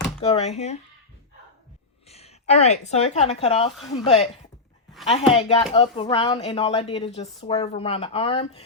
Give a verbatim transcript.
go right here. All right, so it kind of cut off, but I had got up around and all I did is just swerve around the arm.